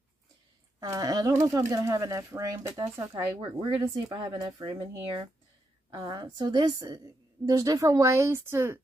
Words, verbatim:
Uh, I don't know if I'm going to have enough room, but that's okay. We're, we're going to see if I have enough room in here. Uh, so this, there's different ways to,